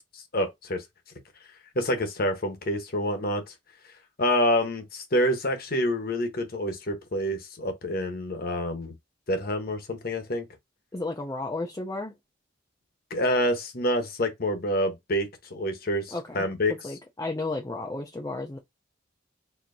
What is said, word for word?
oh, seriously, it's like a styrofoam case or whatnot. Um, there's actually a really good oyster place up in um Dedham or something, I think. Is it like a raw oyster bar? Uh, it's not. It's like more uh, baked oysters, Okay. ham It's bakes. like I know like raw oyster bars and